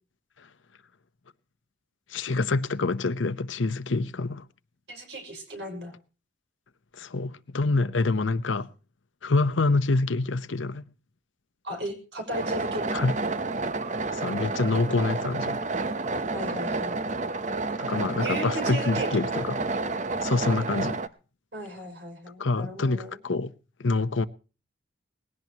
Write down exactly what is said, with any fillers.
茅ヶ崎とかばっちゃだけど、やっぱチーズケーキかな。チーズケーキ好きなんだ。そう。どんな、え、でもなんか、ふわふわのチーズケーキは好きじゃない？あ、え、硬いチーズケーキ。かさ、めっちゃ濃厚なやつあるじゃん。とか、まあ、なんかバスクチーズケーキとか、そう、そんな感じ。はいはいはいはい。とか、とにかくこう、濃厚